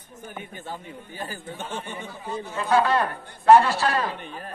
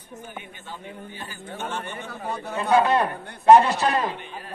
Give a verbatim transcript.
राजेश चलो।